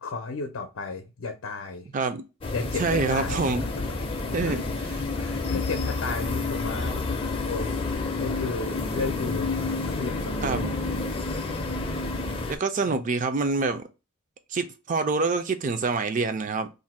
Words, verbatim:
ขอให้อยู่ต่อไปอย่าตายครับอย่าเจ็บใช่ครับผมเจ็บถ้าตายนี่คือว่าคือเรื่องที่ครับแล้วก็สนุกดีครับมันแบบคิดพอดูแล้วก็คิดถึงสมัยเรียนนะครับ